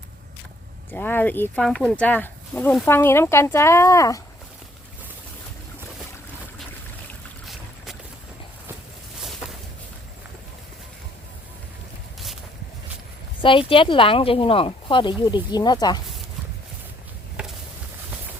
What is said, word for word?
จ้าอีกฟังพุ่นจ้ามาลุ้นฟังนี่น้ำกันจ้าใส่เจ็ดหลังจ้ะพี่น้องพ่อได้อยู่ได้กินแล้วจ้ะ